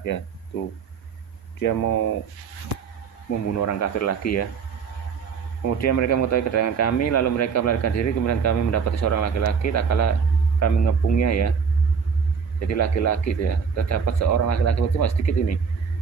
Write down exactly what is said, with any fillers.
Ya, tuh dia mau membunuh orang kafir lagi ya. Kemudian mereka mengetahui kedatangan kami, lalu mereka melarikan diri. Kemudian kami mendapati seorang laki-laki, tak kala kami ngepungnya ya. Jadi laki-laki ya, terdapat seorang laki-laki, itu masih sedikit ini.